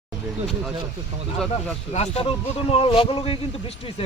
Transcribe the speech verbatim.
রাস্তার উদ্বোধন হওয়ার লগে লগে কিন্তু বৃষ্টি হয়েছে।